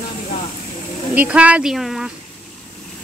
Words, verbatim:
दिखा दी हूँ।